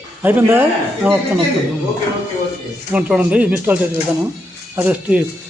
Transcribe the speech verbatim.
అయిపోయిందా? వస్తాను వస్తాను చూడండి ఇన్స్టాల్ చేసే విధానం. అదే